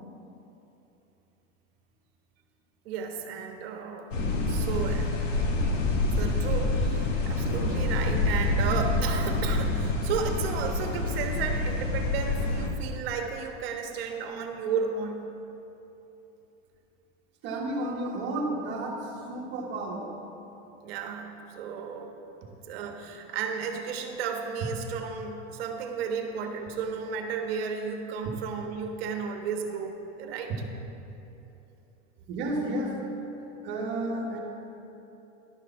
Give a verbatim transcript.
Yes, and uh, so so true, absolutely right. And uh, so it's also gives sense and independence. You feel like you can stand on your own. Standing on your own, that's superpower. Yeah, so it's uh, and education taught me strong something very important. So no matter where you come from, you can always grow, right? Yes, yes. Uh,